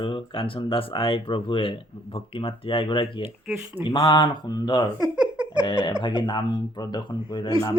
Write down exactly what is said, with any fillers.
আৰু কাঞ্চন দাস আই প্ৰভুৱে ভক্তি মাতৃ আইগৰাকীয়ে ইমান সুন্দৰ এভাগী নাম প্ৰদৰ্শন কৰিলে, নাম